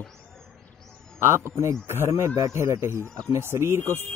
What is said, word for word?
आप अपने घर में बैठे बैठे ही अपने शरीर को